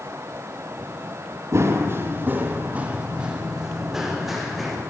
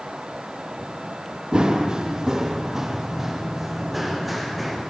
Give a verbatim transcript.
(no speech)